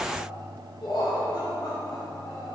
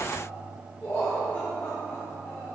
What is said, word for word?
(no speech)